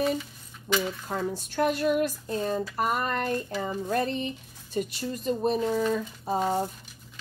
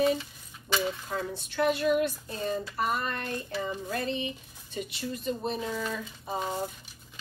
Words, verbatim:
with Carmen's Treasures, and I am ready to choose the winner of